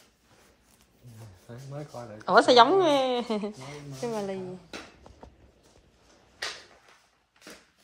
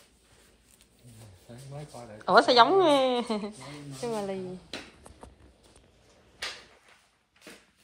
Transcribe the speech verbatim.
Ủa sao giống cái vali.